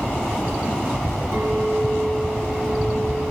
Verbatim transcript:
(no speech)